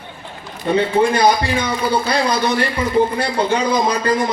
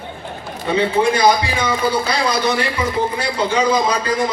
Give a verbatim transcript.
તમે કોઈને આપી ના આપો તો કાંઈ વાંધો નહીં, પણ કોકને બગાડવા માટેનું